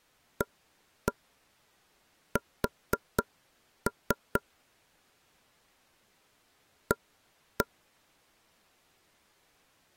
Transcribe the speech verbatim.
(no speech)